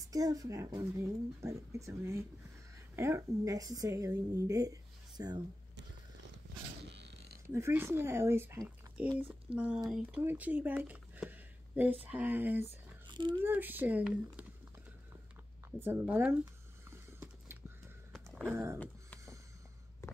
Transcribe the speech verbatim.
Still forgot one thing, but it's okay. I don't necessarily need it, so um, the first thing I always pack is my toiletry bag. This has lotion. It's on the bottom. Um,